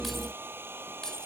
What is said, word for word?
(no speech)